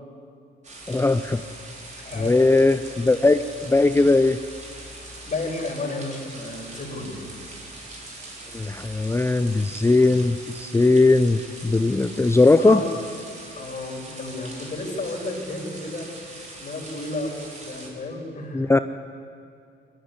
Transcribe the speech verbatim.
Ah, a ver, baik, baik كده ايه؟ باقي الحيوان ذكره ايه؟ الحيوان بالزين بالزين بالزرافة. كنت لسه اقول لك كده كده، لا بقول لك يعني فاهم. لا